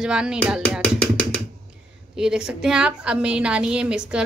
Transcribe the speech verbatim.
अजवाइन नहीं डाल रहे आज। ये देख सकते हैं आप। अब मेरी नानी ये मिक्स कर